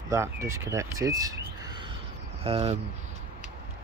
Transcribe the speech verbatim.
that disconnected. Um,